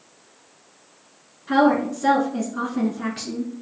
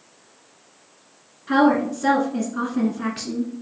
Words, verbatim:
Power itself is often a faction.